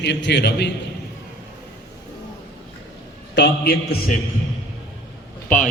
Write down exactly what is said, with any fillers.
ਇੱਥੇ ਰਵੇ ਤਾਂ ਇੱਕ ਸਿੱਖ